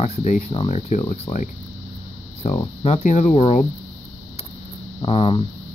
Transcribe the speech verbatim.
oxidation on there too, it looks like. So, not the end of the world. Um,